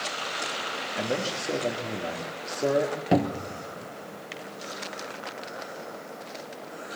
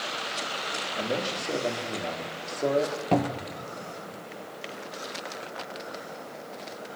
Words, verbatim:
And then she said unto me, Sir,